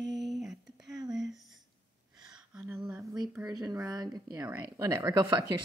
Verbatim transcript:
at the palace on a lovely Persian rug. Yeah, right. Whatever. Go fuck yourself.